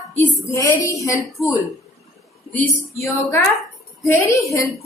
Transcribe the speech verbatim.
is very helpful. This yoga very helpful.